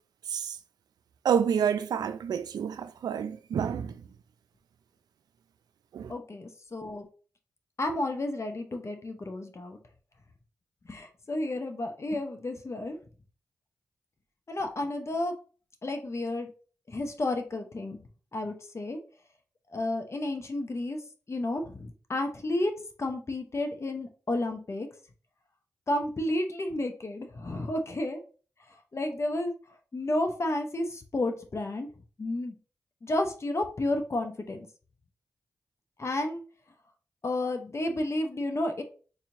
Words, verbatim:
A weird fact which you have heard about. Okay, so I'm always ready to get you grossed out. So here about here this one. You know, another like weird historical thing I would say. Uh, in ancient Greece, you know, athletes competed in Olympics completely naked. Okay, like there was no fancy sports brand, n- just you know pure confidence, and uh, they believed you know it.